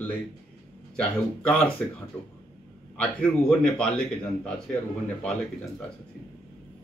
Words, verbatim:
ले चाहे वो कार से घाटो, आखिर वो नेपाले के जनता है और वो नेपाले के जनता छथिन।